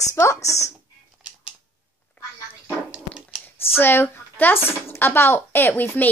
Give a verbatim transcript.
Xbox. I love it. So that's about it with me.